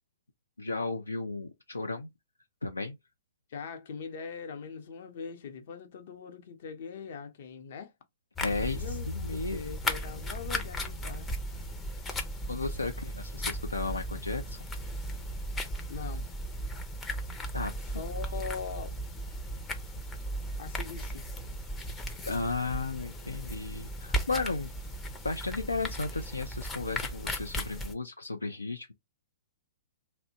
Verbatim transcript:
Já ouviu Chorão também? Já que me deram menos uma vez, eu de volta todo ouro que entreguei a quem, né? É isso. Quando você era criança, você escutava Michael Jackson? Não. Ah, só assistir. Ah, entendi. Mano, bastante interessante assim essas conversas com você sobre música, sobre ritmo.